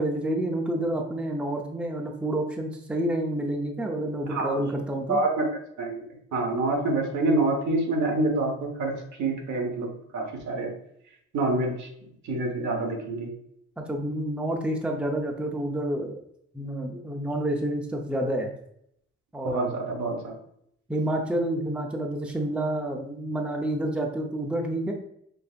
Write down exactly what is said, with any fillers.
Vegetarian हूँ तो इधर अपने नॉर्थ में मतलब फूड ऑप्शंस सही रहेंगे, मिलेंगे क्या अगर मैं उधर हाँ ट्रैवल करता हूँ तो? नॉर्थ में बेस्ट रहेंगे। हाँ नॉर्थ में बेस्ट रहेंगे। नॉर्थ ईस्ट में जाएंगे तो आपको हर स्ट्रीट पे मतलब काफी सारे नॉन वेज चीजें ज्यादा दिखेंगी। अच्छा, नॉर्थ ईस्ट आप ज़्यादा जाते हो तो उधर नॉन वेजिटेरियन स्टफ ज़्यादा है। और बहुत ज्यादा बहुत ज्यादा। हिमाचल हिमाचल अब जैसे शिमला मनाली इधर जाते हो तो उधर ठीक है।